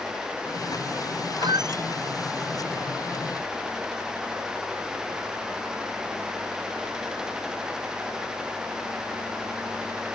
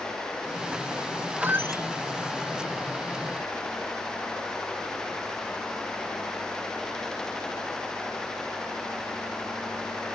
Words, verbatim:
(no speech)